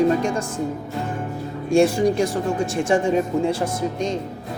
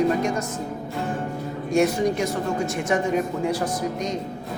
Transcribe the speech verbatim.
깨닫습니다. 예수님께서도 그 제자들을 보내셨을 때